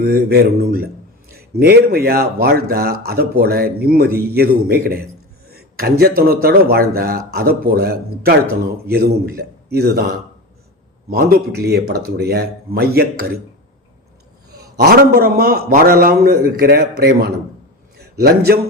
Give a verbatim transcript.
வேற ஒன்றும் இல்லை. நேர்மையாக வாழ்ந்தா அதை போல் நிம்மதி எதுவுமே கிடையாது. கஞ்சத்தனத்தோடு வாழ்ந்தா அதை போல் முட்டாள்தனம் எதுவும் இல்லை. இதுதான் மாந்தோப்பிட்டிலேயே படத்தினுடைய மையக்கரு. ஆடம்பரமாக வாழலாம்னு இருக்கிற பிரேமானந்த் லஞ்சம்